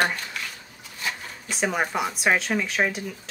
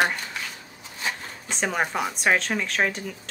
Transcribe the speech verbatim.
similar fonts. Sorry, I try to make sure I didn't